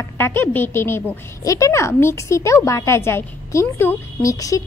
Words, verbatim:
শাকটাকে বেটে নেব। এটা না মিক্সিতেও বাটা যায়, কিন্তু মিক্সি